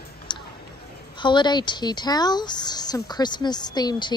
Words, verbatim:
Holiday tea towels, some Christmas themed tea